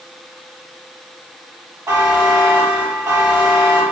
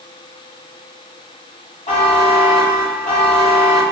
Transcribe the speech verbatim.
(no speech)